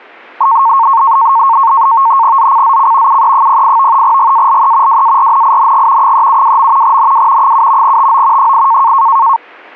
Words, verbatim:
(no speech)